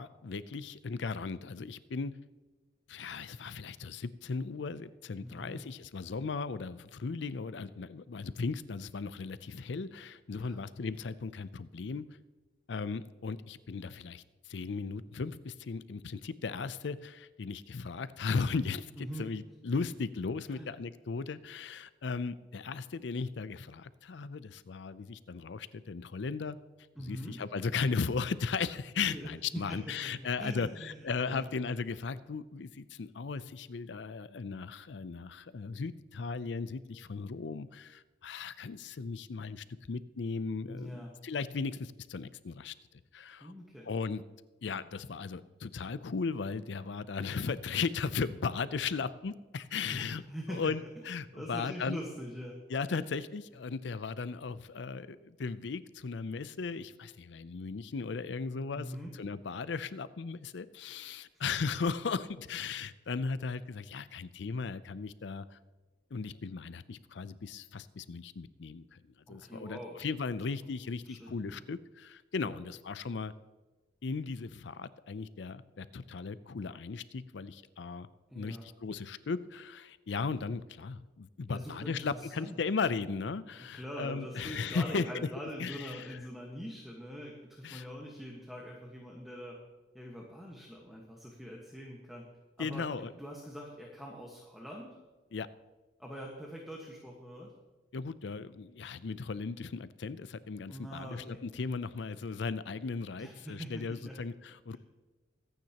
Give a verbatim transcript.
wirklich ein Garant. Also, ich bin ja, es war vielleicht so siebzehn Uhr, siebzehn Uhr dreißig, es war Sommer oder Frühling oder also also Pfingsten, also es war noch relativ hell. Insofern war es zu dem Zeitpunkt kein Problem. Ähm, und ich bin da vielleicht zehn Minuten, fünf bis zehn, im Prinzip der Erste, den ich gefragt habe. Und jetzt geht's Mhm. nämlich lustig los mit der Anekdote. Ähm, der Erste, den ich da gefragt habe, das war, wie sich dann rausstellte, 'n Holländer. Du siehst, ich Mhm. habe also keine Vorurteile. Nein, Schmarrn. Äh, also, äh, habe den also gefragt: „Du, wie sieht's 'n aus? Ich will da, äh, nach äh, nach, äh, Süditalien, südlich von Rom. Ah, kannst du mich mal 'n Stück mitnehmen? Äh, Ja. vielleicht wenigstens bis zur nächsten Raststätte.“ Okay. Und ja, das war also total cool, weil der war dann Vertreter für Badeschlappen und Das ist war natürlich dann lustig, ja. ja, tatsächlich. Und der war dann auf, äh, dem Weg zu 'ner Messe, ich weiß nicht mehr, in München oder irgend so was, zu Mhm. 'ner Badeschlappenmesse. Und dann hat er halt gesagt: „Ja, kein Thema, er kann mich da“ und ich bin meine, er hat mich quasi bis fast bis München mitnehmen können. Also, es Okay, war oder auf wow. jeden Fall 'n richtig, richtig Schön. cooles Stück. Genau, und das war schon mal in diese Fahrt eigentlich der der totale coole Einstieg, weil ich A 'n richtig Ja. großes Stück ja, und dann klar, über Das ist voll Badeschlappen kannst du ja interessant. immer reden, ne? Klar, Ähm. das stimmt. Grade halt grade in so 'ner in so 'ner Nische, ne, trifft man ja auch nicht jeden Tag einfach jemanden, der da, ja, über Badeschlappen einfach so viel erzählen kann. Aber, äh, Genau. du hast gesagt, er kam aus Holland? Ja. Aber er hat perfekt Deutsch gesprochen, oder was? Ja gut, der ja, halt mit holländischem Akzent. Es hat im ganzen Ah, okay. Badeschlappen-Thema noch mal so seinen eigenen Reiz. Er stellt ja Ja. sozusagen